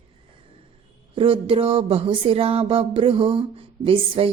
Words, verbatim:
రుద్రో బహుశిరా బభ్రుః విశ్వ